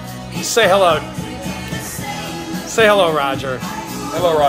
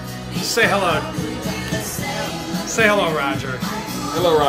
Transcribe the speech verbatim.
Say hello. Say hello, Roger. Hello, Roger.